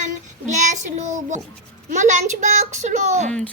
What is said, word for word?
గ్లాసులు, మా లంచ్ బాక్సులు